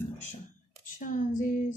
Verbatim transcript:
Proszę. Changes.